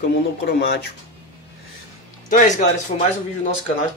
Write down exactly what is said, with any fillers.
monocromático. Então é isso, galera, esse foi mais um vídeo do nosso canal.